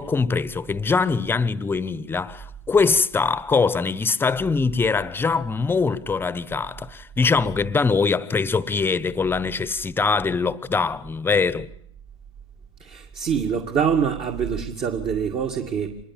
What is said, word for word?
Ho compreso che già negli anni duemila questa cosa negli Stati Uniti era già molto radicata. Diciamo che da noi ha preso piede con la necessità del lockdown, vero? Sì, il lockdown ha velocizzato delle cose che